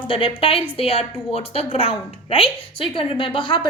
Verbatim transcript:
the reptiles, they are towards the ground, right? So you can remember how